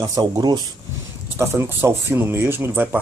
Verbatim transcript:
sal grosso, está fazendo com sal fino mesmo, ele vai passar